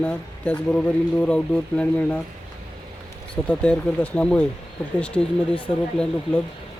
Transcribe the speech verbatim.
त्याचबरोबर indoor outdoor plan मिळणार. स्वतः तयार करत असल्यामुळे प्रत्येक स्टेजमध्ये सर्व प्लॅन उपलब्ध